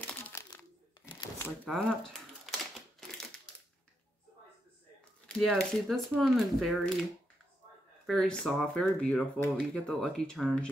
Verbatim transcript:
Just like that. Yeah, see, this one is very, very soft, very beautiful. You get the Lucky Charms.